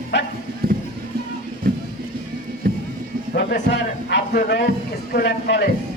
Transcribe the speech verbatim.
Professor Abdul Rauf School and College.